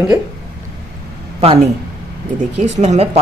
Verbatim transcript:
पानी, ये देखिए इसमें हमें